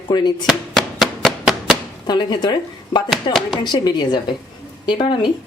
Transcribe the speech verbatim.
করে নিচ্ছি, তাহলে ভেতরে বাতাসটা অনেকাংশে বেরিয়ে যাবে। এবার আমি